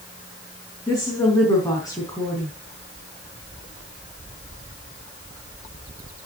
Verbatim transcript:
This is a LibriVox recording.